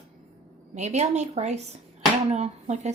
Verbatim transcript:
Maybe I'll make rice. I don't know. Like I